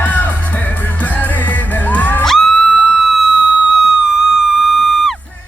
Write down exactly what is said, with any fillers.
(no speech)